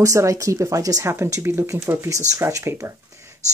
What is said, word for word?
Most that I keep if I just happen to be looking for a piece of scratch paper.